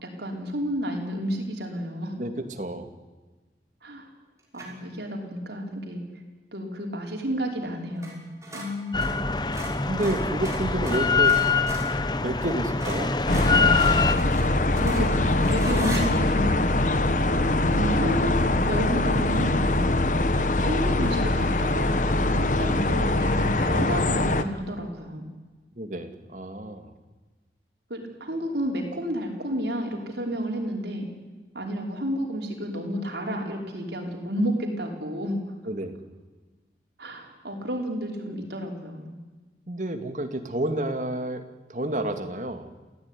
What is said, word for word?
약간 소문 나 있는 음식이잖아요. 네 그쵸. 아 얘기하다 보니까 되게 또 그 맛이 생각이 나네요. 음. 근데 배고픈데 왜 이렇게 맵게 드실까요? 그러니까요. 되게 음식이 여행가 한국 음식이니까 매운맛이 좀 다르더라고요. 네네. 아. 그 한국은 매콤달콤이야 이렇게 설명을 했는데 아니라고 "한국 음식은 너무 달아." 이렇게 얘기하면서 못 먹겠다고. 네네. 어 그런 분들 좀 있더라고요. 근데 뭔가 이렇게 더운 날 더운 나라잖아요.